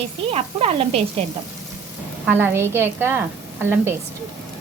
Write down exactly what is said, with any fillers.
వేసి అప్పుడు అల్లం పేస్ట్ వేద్దాం. అలా వేగాక అల్లం పేస్ట్